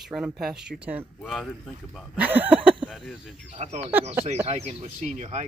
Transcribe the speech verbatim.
Just run them past your tent. Well, I didn't think about that. That is interesting. I thought you were going to say hiking with senior hikers.